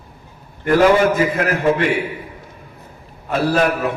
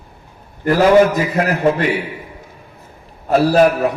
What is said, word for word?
তেলাওয়াত যেখানে হবে আল্লাহর